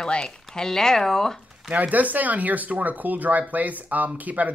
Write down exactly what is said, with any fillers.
like, hello. Now it does say on here, store in a cool, dry place. Um, keep out of